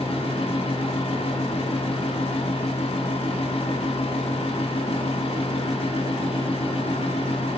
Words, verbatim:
(no speech)